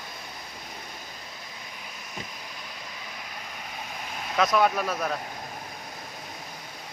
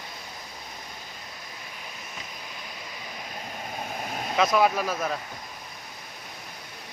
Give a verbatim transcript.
कसा वाटला नजारा?